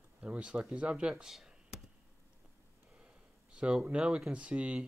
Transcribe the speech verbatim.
And we select these objects. So now we can see